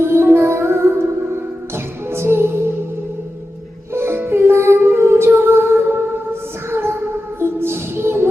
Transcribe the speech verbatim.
난 좋아 사람 잊지 마.